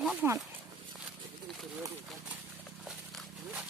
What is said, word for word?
หอนหอน